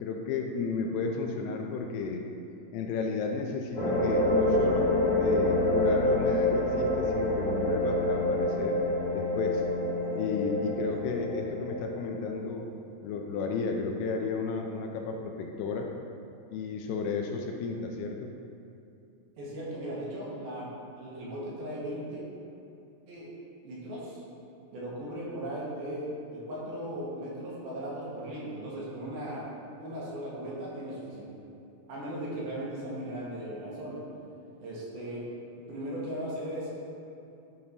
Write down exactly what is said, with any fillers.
Creo que me puede funcionar porque en realidad necesito que no solo eh, curar la humedad que existe, sino que no vuelva a aparecer después. Y, y creo que esto que me estás comentando lo, lo haría, creo que haría una, una capa protectora y sobre eso se pinta, ¿cierto? Es cierto, mira, de hecho, la, el, el bote trae veinte litros, pero cubre por ahí de, de cuatro metros cuadrados por litro. Entonces, con una, una sola cubeta tiene suficiente. A menos de que realmente sea muy grande la zona. Este, primero que va a hacer es